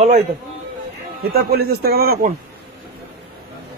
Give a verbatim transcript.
बोलवा इथं इथं पोलीस असते का बघा कोण.